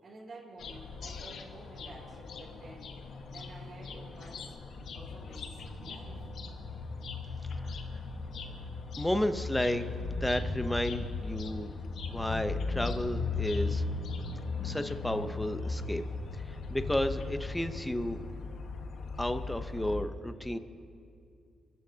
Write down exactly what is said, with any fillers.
And in that moment, I saw the moment that, but then, then I heard your hands over my life. Moments like that remind you why travel is such a powerful escape because it feels you out of your routine